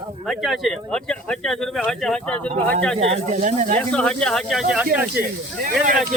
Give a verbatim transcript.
પચાસી પચાસ રૂપિયા પચાસ રૂપિયા પચાસી એકસો પચાસ પચાસી અઠ્યાસી